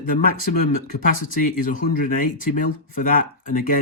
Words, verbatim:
The maximum capacity is one hundred eighty mil for that. And again,